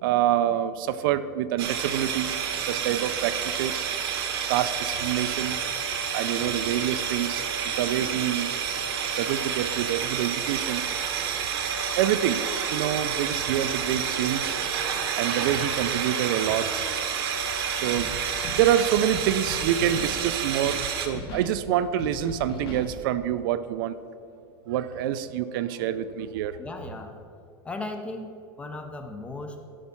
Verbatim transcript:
uh, suffered with untouchability, such type of practices, caste discrimination, and you know the various things, the way we struggle to get to the, to the education, everything, you know, brings here the great change, and the way he contributed a lot. So there are so many things we can discuss more. So I just want to listen something else from you. What you want, what else you can share with me here? Yeah, yeah. And I think one of the most